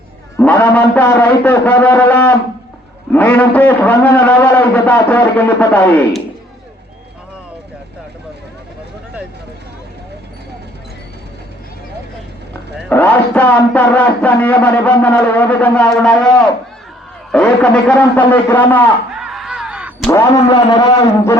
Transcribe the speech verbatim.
మనమంతా రైతు సోదరులం. మీ నుంచి స్పందన రావాల ఈ జత చివరికి వెళ్ళిపోతాయి. రాష్ట్ర అంతర్రాష్ట్ర నియమ నిబంధనలు ఏ విధంగా ఉన్నాయో ఏక నికరంపల్లి గ్రామ గ్రామంలో నిర్వహించిన